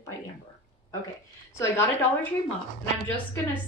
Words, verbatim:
by Amber. Okay, so I got a Dollar Tree mop, and I'm just gonna